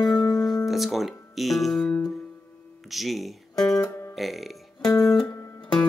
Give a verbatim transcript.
That's going E, G, A.